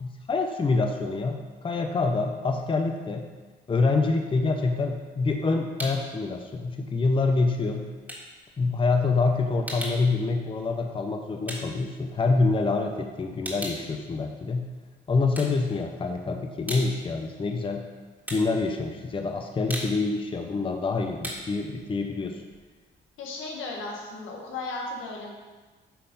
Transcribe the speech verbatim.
Hayat simülasyonu ya. K Y K'da, askerlikte, öğrencilikte gerçekten bir ön hayat simülasyonu. Çünkü yıllar geçiyor. Hayata daha kötü ortamlara girmek, oralarda kalmak zorunda kalıyorsun. Her günle lanet ettiğin günler yaşıyorsun belki de. Ondan sonra diyorsun ya K Y K'daki neymiş ya biz ne güzel günler yaşamışız ya da askerlik bile iyiymiş ya bundan daha iyi diye, diyebiliyorsun. Ya şey de öyle aslında, okul hayatı da öyle.